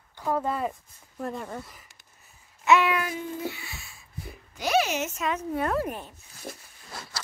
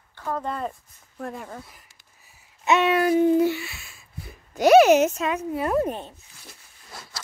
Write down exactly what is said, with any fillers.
call that whatever. And this has no name.